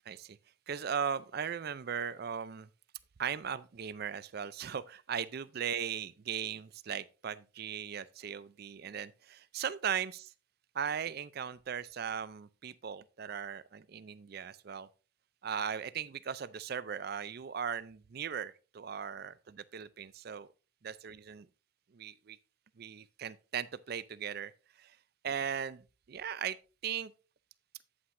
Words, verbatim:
I see. Because uh, I remember um, I'm a gamer as well, so I do play games like P U B G, yeah, C O D, and then sometimes I encounter some people that are in in India as well. Uh, I think because of the server, uh, you are nearer to our to the Philippines, so that's the reason we we we can tend to play together. And yeah, I think